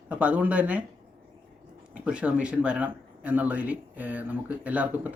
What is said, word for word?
അപ്പോൾ അതുകൊണ്ട് തന്നെ പുരുഷ കമ്മീഷൻ വരണം എന്നുള്ളതിൽ നമുക്ക് എല്ലാവർക്കും